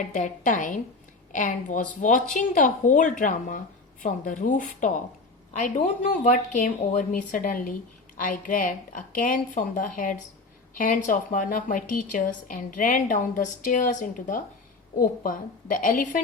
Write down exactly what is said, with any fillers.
at that time and was watching the whole drama from the rooftop. I don't know what came over me suddenly. I grabbed a can from the heads, hands of one of my teachers and ran down the stairs into the open. The elephant